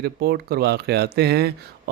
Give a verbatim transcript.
report करवा के आते हैं